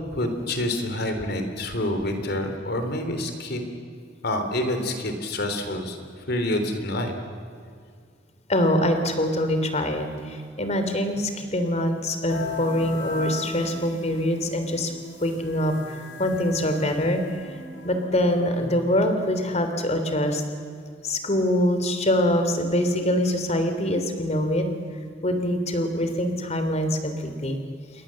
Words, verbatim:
would choose to hibernate through winter or maybe skip, uh, even skip stressful periods in life. Oh, I'd totally try it. Imagine skipping months of boring or stressful periods and just waking up when things are better. But then the world would have to adjust. Schools, jobs, basically society as we know it would need to rethink timelines completely.